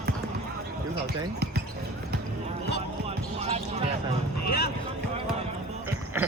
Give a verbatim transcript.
小頭精。咩啊？